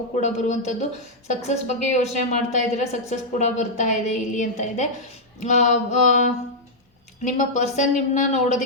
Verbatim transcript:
ಕೂಡ ಬರುವಂಥದ್ದು. ಸಕ್ಸಸ್ ಬಗ್ಗೆ ಯೋಚನೆ ಮಾಡ್ತಾ ಇದ್ದೀರಾ, ಸಕ್ಸಸ್ ಕೂಡ ಬರ್ತಾ ಇದೆ ಇಲ್ಲಿ ಅಂತ ಇದೆ. ನಿಮ್ಮ ಪರ್ಸನ್ ನಿಮ್ಮನ್ನ ನೋಡೋದಕ್ಕೆ